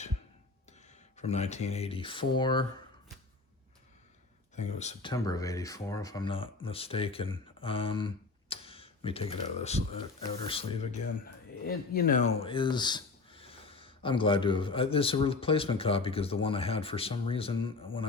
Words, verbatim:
from nineteen eighty-four. I think it was September of eighty-four, if I'm not mistaken. Um, let me take it out of this outer sleeve again. It, you know, is, I'm glad to have, uh, this is a replacement copy because the one I had, for some reason, when I